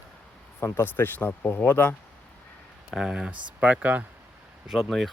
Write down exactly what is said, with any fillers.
Фантастична погода, спека, жодної